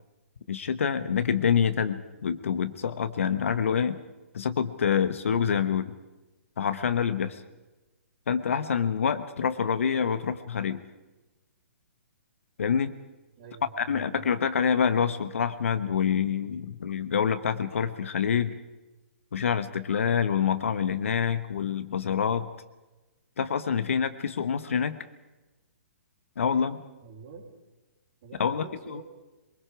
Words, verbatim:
في الشتاء هناك الدنيا تلج وبت- وبتسقط، يعني انت عارف اللي هو ايه، تساقط آه، السلوك زي ما بيقولوا. فحرفيا ده اللي بيحصل. فانت احسن وقت تروح في الربيع وتروح في الخريف. فاهمني؟ طبعا اهم الاماكن اللي قلت لك عليها بقى اللي هو السلطان احمد وال- والجوله بتاعت القارب في الخليج وشارع الاستقلال والمطاعم اللي هناك والبازارات. تعرف اصلا ان في هناك في سوق مصري هناك؟ اه والله. والله. اه بجد والله في والله. سوق.